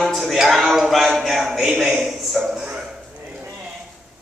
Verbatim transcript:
To the hour right now. Amen. Somebody.